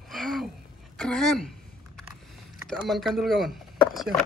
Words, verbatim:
Wow, keren. Kita amankan dulu kawan. Siap.